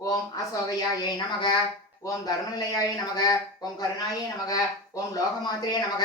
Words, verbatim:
ஓம் அசோகயாயை நமக, ஓம் தர்மநிலையாயை நமக, ஓம் கருணாயை நமக, ஓம் லோகமாத்திரே நமக.